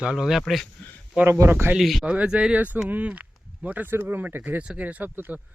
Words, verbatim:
તો હાલો હવે આપણે પોરો બોરો ખાઈ લઈએ. હવે જઈ રહ્યો છું હું મોટર સુરપુર માટે ઘરે સકી શકતો તો